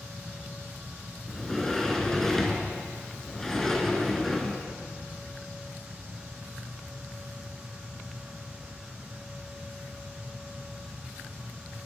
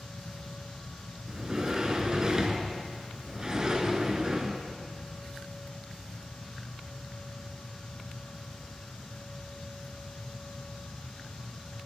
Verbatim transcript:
(no speech)